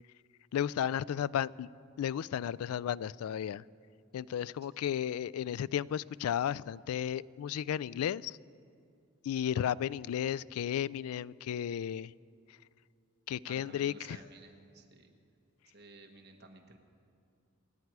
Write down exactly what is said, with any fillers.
le gustaban harto esas ban- le gustan harto esas bandas todavía. Entonces como que en ese tiempo escuchaba bastante música en inglés y rap en inglés, que Eminem, que, que A mí también me gusta Kendrick. Eminem, sí. Sí, Eminem también tiene.